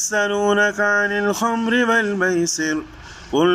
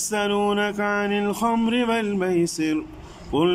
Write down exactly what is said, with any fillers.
يسألونك عن الخمر والميسر قل